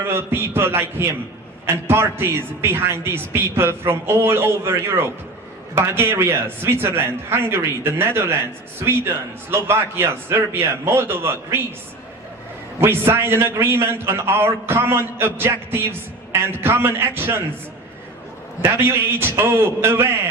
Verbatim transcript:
people like him and parties behind these people from all over Europe. Bulgaria, Switzerland, Hungary, the Netherlands, Sweden, Slovakia, Serbia, Moldova, Greece. We signed an agreement on our common objectives and common actions. W H O aware.